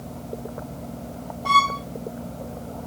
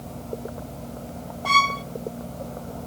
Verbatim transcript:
(no speech)